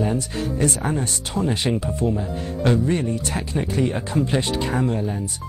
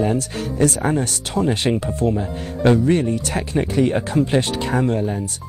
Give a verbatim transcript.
lens is an astonishing performer, a really technically accomplished camera lens.